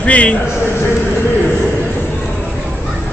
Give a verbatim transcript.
Fee.